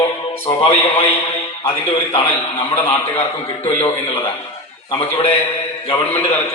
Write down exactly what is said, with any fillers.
സ്വാഭാവികമായി അതിന്റെ ഒരു തണൽ നമ്മുടെ നാട്ടുകാർക്കും കിട്ടുമല്ലോ എന്നുള്ളതാണ്. നമുക്കിവിടെ ഗവൺമെന്റ് തലത്തിൽ